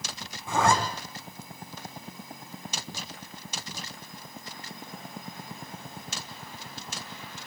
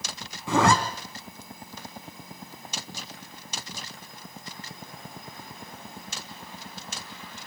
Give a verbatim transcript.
(no speech)